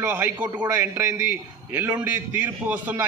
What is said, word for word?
High court కూడా enter అయింది. ఎల్లుండి తీర్పు వస్తున్న